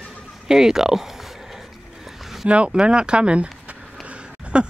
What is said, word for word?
Here you go. No, they're not coming.